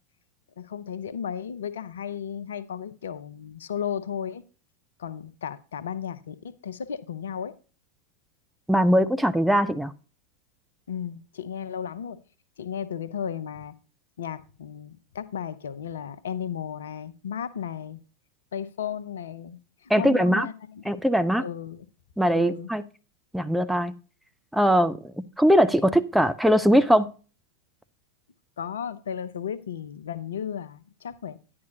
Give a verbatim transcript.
Không thấy diễn mấy, với cả hay hay có cái kiểu solo thôi ấy. Còn cả cả ban nhạc thì ít thấy xuất hiện cùng nhau ấy. Bài mới cũng chẳng thấy ra chị nhỉ? Ừ, chị nghe lâu lắm rồi. Chị nghe từ cái thời mà nhạc ừ, các bài kiểu như là Animal này, Map này, Payphone này, Em thích bài Map, Havana này. em thích bài Map, Ừ, bài đấy ừ. hay, nhạc đưa tai. Ờ, Không biết là chị có thích cả Taylor Swift không? Có Taylor Swift thì gần như là chắc phải